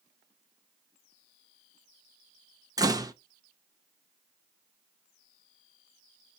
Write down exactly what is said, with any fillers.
(no speech)